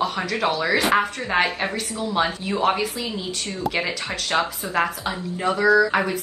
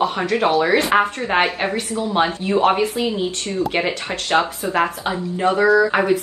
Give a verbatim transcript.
one hundred dollars. After that, every single month, you obviously need to get it touched up. So that's another, I would